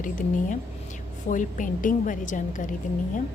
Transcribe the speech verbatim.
ਦਿੰਨੀ ਆ ਫੁੱਲ ਪੇਂਟਿੰਗ ਬਾਰੇ ਜਾਣਕਾਰੀ ਦਿੰਨੀ ਆ।